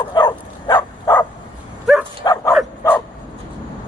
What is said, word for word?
(no speech)